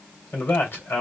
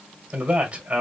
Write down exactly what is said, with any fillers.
Inderdaad